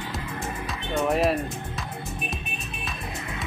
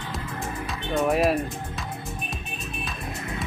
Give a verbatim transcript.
So ayan.